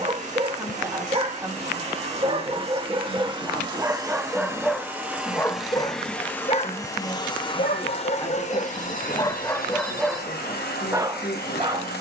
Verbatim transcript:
Sometimes, sometimes I will speak out loudly something intentionally, and not with a defensive tone, but with a sense of curiosity and